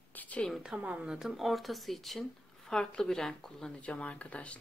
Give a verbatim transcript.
Çiçeğimi tamamladım. Ortası için farklı bir renk kullanacağım arkadaşlar.